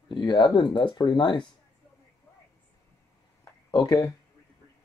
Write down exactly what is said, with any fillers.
You haven't? That's pretty nice. Okay.